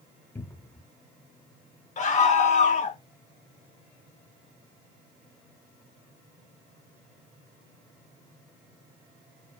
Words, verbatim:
(no speech)